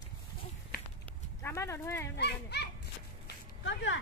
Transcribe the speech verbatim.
咱们的腿，那个。高俊。